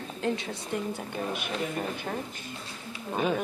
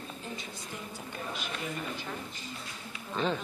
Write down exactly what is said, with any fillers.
interesting decoration for a church. Yeah.